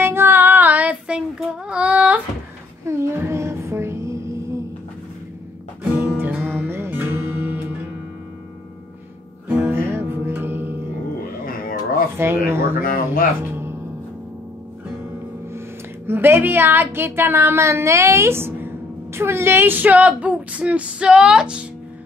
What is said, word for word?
I think of you everything to me. You're everything. We're off today, working on left. Baby, I get down on my knees to release your boots and such.